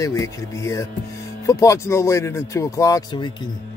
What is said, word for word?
We could be here for parts no later than two o'clock so we can